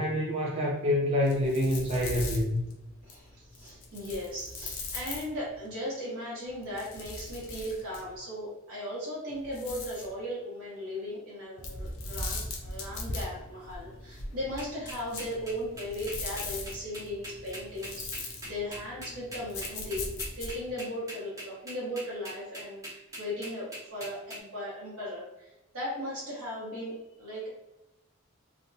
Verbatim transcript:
and it must have felt like living inside a film. Yes. And just imagining that makes me feel calm. So I also think about the royal women living in a r- Ram Ramgarh Mahal. They must have their own private garden, singings, paintings, their hands with the mehendi, thinking about the, talking about the life and waiting uh, for a emperor. Emperor. That must have been like